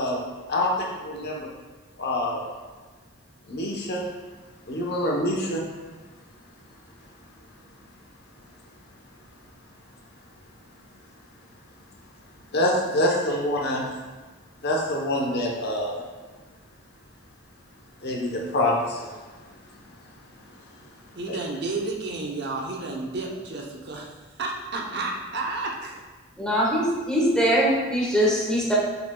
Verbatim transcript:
Uh, I don't think you remember uh, Misha. Do you remember Misha? That's that's the one. I, that's the one that uh, gave me the prophecy. He done did it again, y'all. He done dipped Jessica. No, he's he's there. He's just he's the